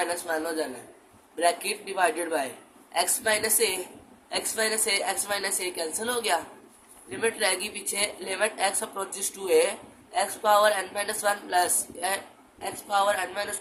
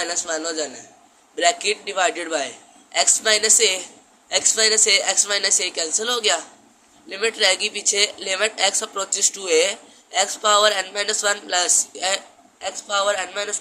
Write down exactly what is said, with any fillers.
minus one हो जाना है, bracket divided by x minus A, x minus A, x minus A cancel हो गया, लिमिट रहेगी पीछे, limit x approaches to A, x power N minus one plus x power N minus